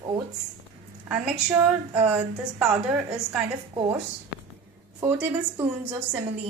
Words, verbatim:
oats, and make sure uh, this powder is kind of coarse. four tablespoons of semolina.